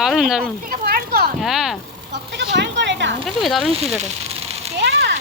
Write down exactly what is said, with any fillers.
দারুণ দারুণ হ্যাঁ, দারুণ ছিল এটা।